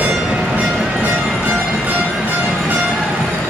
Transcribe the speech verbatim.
(no speech)